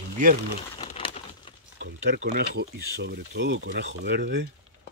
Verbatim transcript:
invierno, contar con ajo y sobre todo con ajo verde